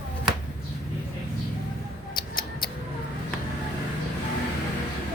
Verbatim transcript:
(no speech)